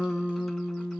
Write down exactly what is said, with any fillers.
Um...